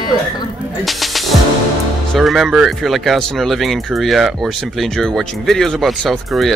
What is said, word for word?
So remember, if you're like us and are living in Korea or simply enjoy watching videos about South Korea,